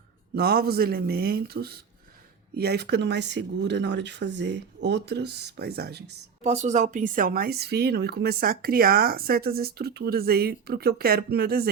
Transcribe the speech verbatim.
novos elementos, e aí ficando mais segura na hora de fazer outras paisagens. Posso usar o pincel mais fino e começar a criar certas estruturas aí para o que eu quero para o meu desenho.